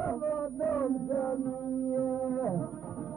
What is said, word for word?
غدا جميعا